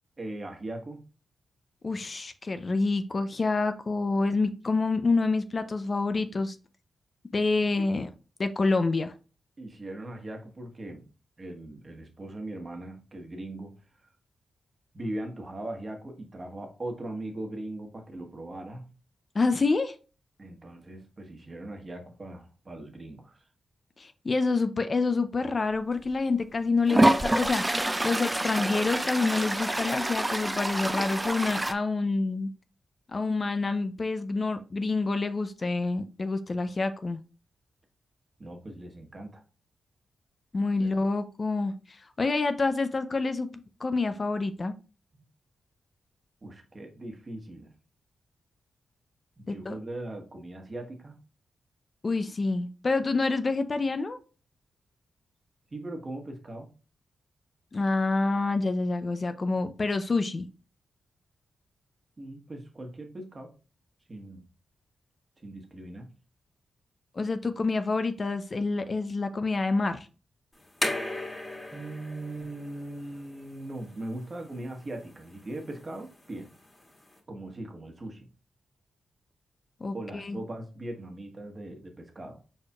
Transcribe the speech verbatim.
Eh, ajiaco. Ush, qué rico, ajiaco. Es mi, como uno de mis platos favoritos de, de Colombia. Hicieron ajiaco porque el, el esposo de mi hermana, que es gringo, vive antojado de ajiaco y trajo a otro amigo gringo para que lo probara. ¿Ah, sí? Entonces, pues hicieron ajiaco para los gringos. Y eso es súper, eso es súper raro porque la gente casi no le gusta, o sea, los extranjeros casi no les gusta el ajiaco, me parece raro que una- a un, a un man, am- pues, no- gringo le guste, le guste el ajiaco. No, pues les encanta. Muy Les- loco. Oiga, ¿y a todas estas cuál es su p- comida favorita? Uy, qué difícil. De Yo soy to- de la comida asiática. Uy, sí. ¿Pero tú no eres vegetariano? Sí, pero como pescado. Ah, ya, ya, ya, o sea, como, pero sushi. Mm, Pues cualquier pescado, sin, sin discriminar. O sea, tu comida favorita es, el- es la comida de mar. Mm, no, me gusta la comida asiática. Si tiene pescado, bien. Como sí, como el sushi. O Ok. las sopas vietnamitas de, de pescado.